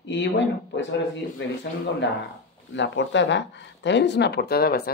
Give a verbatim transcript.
Y bueno, pues ahora sí, revisando la, la portada, también es una portada bastante